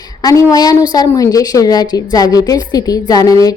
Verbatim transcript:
आणि वयानुसार म्हणजे शरीराची जागेतील स्थिती जाणण्याची